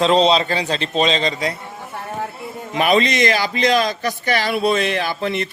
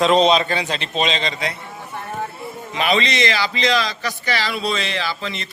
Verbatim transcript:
सर्व वारकऱ्यांसाठी पोळ्या करताय. माऊली आपल्या कस काय अनुभव आहे, आपण